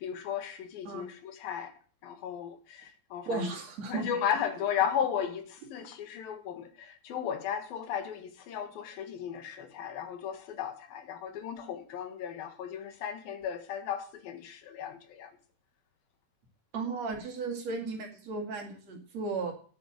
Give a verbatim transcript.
比如说十几斤蔬菜，嗯、然后然后反正就买很多，然后我一次其实我们就我家做饭就一次要做十几斤的食材，然后做四道菜，然后都用桶装着，然后就是三天的三到四天的食量这个样子。哦，就是所以你每次做饭就是做